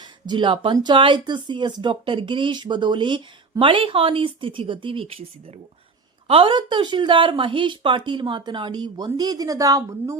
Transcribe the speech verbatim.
ಜಿಲ್ಲಾ panchayat CS doctor Girish ಬದೋಲಿ ಮಳೆ ಹಾನಿ ಸ್ಥಿತಿಗತಿ ವೀಕ್ಷಿಸಿದರು. ಔರತ್ ತಹಶೀಲ್ದಾರ್ ಮಹೇಶ್ ಪಾಟೀಲ್ ಮಾತನಾಡಿ, ಒಂದೇ ದಿನದ ಮುನ್ನೂರ